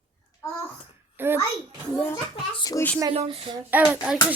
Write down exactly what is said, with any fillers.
Oh. Evet. Ay, Squishmallow. Evet arkadaşlar.